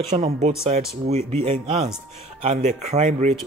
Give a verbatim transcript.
protection on both sides will be enhanced and the crime rate